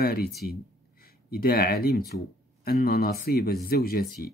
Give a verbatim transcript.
وارث إذا علمت أن نصيب الزوجة